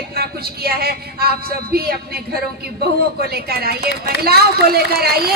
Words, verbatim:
इतना कुछ किया है। आप सब भी अपने घरों की बहुओं को लेकर आइए, महिलाओं को लेकर आइए।